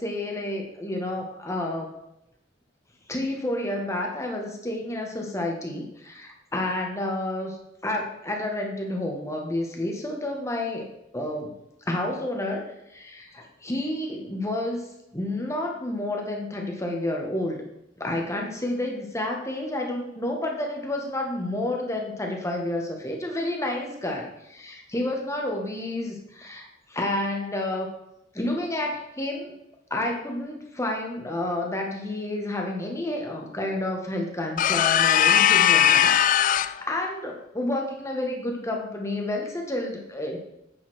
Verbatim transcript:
say like you know uh, three four years back I was staying in a society, and uh, at, at a rented home obviously. So the my uh, house owner, he was not more than thirty-five year old. I can't say the exact age, I don't know, but then it was not more than thirty-five years of age. A very nice guy. He was not obese, and uh, looking at him, I couldn't find uh, that he is having any uh, kind of health concern or anything like that. And working in a very good company, well settled. uh,